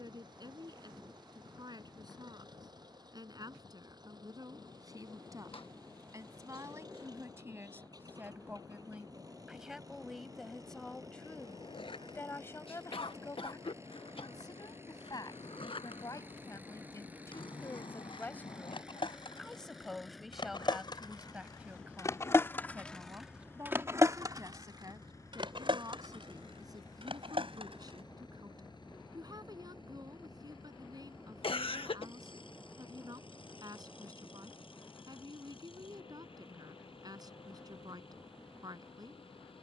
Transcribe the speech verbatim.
exerted every effort to quiet her sobs, and after a little she looked up, and smiling through her tears, said brokenly, "I can't believe that it's all true, that I shall never have to go back. Considering the fact that the Bright family did two-thirds of the restaurant, I suppose we shall have to respect your kindness," said Mama. But remember, Jessica, that generosity is a beautiful virtue to cultivate. "You have a young girl with you by the name of Mabel Allison, have you not?" asked Mister Bright. "Have you legally adopted her?" asked Mister Bright quietly.